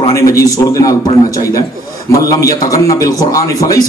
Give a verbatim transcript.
कुरान मजीद सुर दे नाल पढ़ना चाहिए। मल्लम यतगन्ना बिल कुरान फलैसा